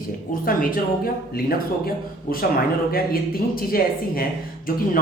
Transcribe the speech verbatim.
Ursa major हो गया, Linux हो गया, उर्सा माइनर हो गया, ये तीन चीज़ें ऐसी हैं जो कि